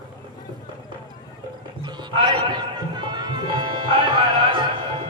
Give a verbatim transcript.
I, I, I, I